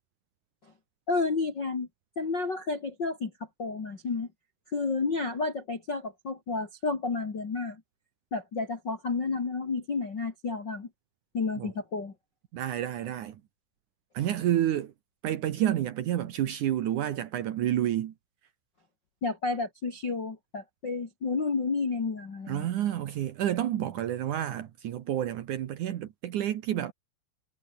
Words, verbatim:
เออนี่แทนจำได้ว่าเคยไปเที่ยวสิงคโปร์มาใช่ไหมคือเนี่ยว่าจะไปเที่ยวกับครอบครัวช่วงประมาณเดือนหน้าแบบอยากจะขอคำแนะนำด้วยว่ามีที่ไหนน่าเที่ยวบ้างในเมืองโอ้สิงคโปร์ได้ได้ได้อันเนี้ยคือไปไปเที่ยวเนี่ยอยากไปเที่ยวแบบชิลๆหรือว่าอยากไปแบบลุยอยากไปแบบชิลๆแบบไปดูนู่นดูนี่ในเมืองอะไรๆอ่าเงี้ยโอเคเออต้องบอกก่อนเลยนะว่าสิงคโปร์เนี่ยมันเป็นประเทศแบบเล็กๆที่แบบ